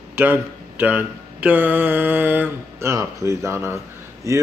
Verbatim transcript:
Dun dun dun. Oh, please, Donna. You